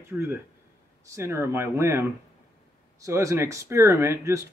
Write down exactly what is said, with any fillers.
through the center of my limb. So as an experiment, just